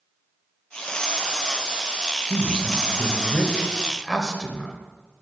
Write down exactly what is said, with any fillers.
He's the rich Astima.